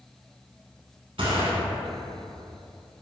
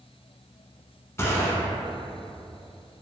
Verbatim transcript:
(no speech)